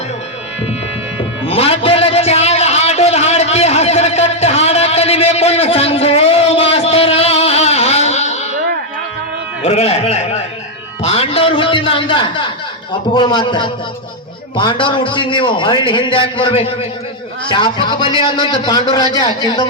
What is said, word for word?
ಮೊದಲ ಚಾಲ ಹಾಡೋದು ಹಾಡ್ತಿ ಹಸರ ಕಟ್ಟ ಹಾಡ ಕಲಿಬೇಕು ಸಂಗೋ ಮಾಸ್ತರ ಪಾಂಡವ್ರು ಹುಟ್ಟಿದ ಅಂದ ಒಪ್ಪುಗಳು ಮಾತ ಪಾಂಡವ್ರು ಹುಟ್ಟಿದ್ ನೀವು ಹೊಳ್ಳಿ ಹಿಂದೆ ಯಾಕೆ ಬರ್ಬೇಕು ಶಾಪಕ ಬಲಿ ಅನ್ನಂತ ಪಾಂಡು ರಾಜ ಚಿಂತ